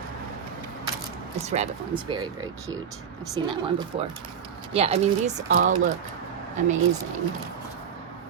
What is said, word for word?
This rabbit one's very, very cute. I've seen that one before. Yeah, I mean, these all look amazing.